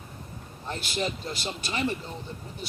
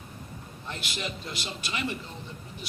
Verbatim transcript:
I said uh, some time ago that when this